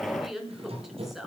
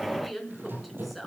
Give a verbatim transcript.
He unhooked himself.